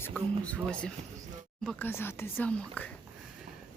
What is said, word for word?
звозі показати замок